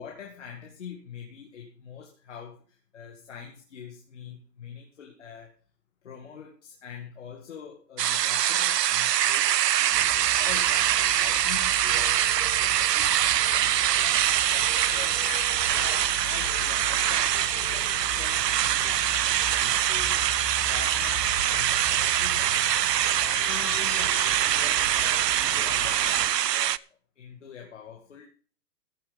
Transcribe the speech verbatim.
What a fantasy, maybe it most how uh, science gives me meaningful uh, promotes and also uh, the confidence and creates. For example, I think uh, fantasy uh, becomes uh, now as we understand this uh, interconnected with space, darkness, and everything. Imagination is just uh, easy to understand uh, into a powerful